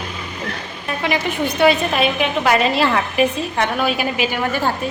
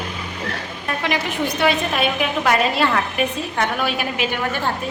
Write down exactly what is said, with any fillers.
এখন একটু সুস্থ হয়েছে, তাই ওকে একটু বাইরে নিয়ে হাঁটতেছি, কারণ ওইখানে বেডের মধ্যে থাকতে